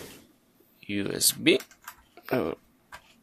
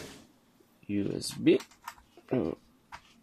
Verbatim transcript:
U S B